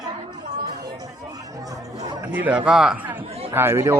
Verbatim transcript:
ที่เหลือก็ถ่ายวิดีโอ